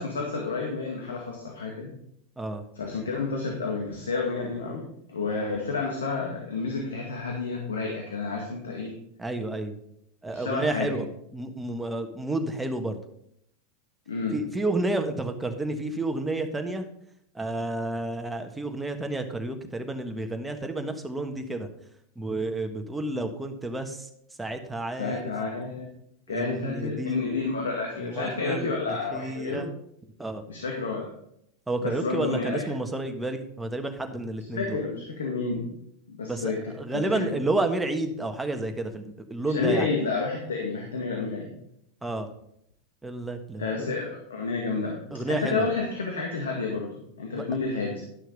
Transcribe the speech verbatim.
مسلسل قريب باين حالة خاصة بحاجة، آه. فعشان كده انتشرت أوي، بس هي أغنية قديمة أوي، والفرقة نفسها الmusic بتاعتها هادية ورايقة كده، عارف أنت إيه، أيوه، أيوه. أ شبه أغنية حاجة. حلوة م م mood حلو برضه. في إمم. في أغنية أنت فكّرتني في في أغنية تانية آآ في أغنية تانية كاريوكي تقريبًا اللي بيغنّيها تقريبًا نفس اللون دي كده، ب بتقول لو كنت بس ساعتها ساعتها عارف عارف إن كاتب دي إن دي المرّة الأخيرة، مش عارف المرّة كايروكي والّا كايرو؟ الأخيرة آه. مش فاكر هو هو بس كاريوكي برضه والّا كان اسمه يعني مسار إجباري؟ هو تقريبًا حد من مش الاتنين فاكر، دول. مش فاكر مين، بس بس حد غالبًا اللي هو أمير عيد أو حاجة زي كده في ال مش اللون ده أمير عيد، يعني. لأ واحد تاني، واحد تاني غير أمير عيد. آه. يقول لك لو آآ بس كنت هي أغنية جامدة أوي، بس أغنية باحس اللي هو حلوة. الناس بتحب الحاجات الهادية برضه، يعني أنت في الmood ب الهادي.